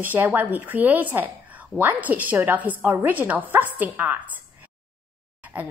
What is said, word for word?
To share what we created, one kid showed off his original frosting art.